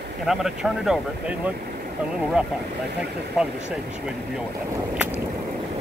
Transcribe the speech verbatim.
And I'm going to turn it over. They look a little rough on it, but I think that's probably the safest way to deal with it.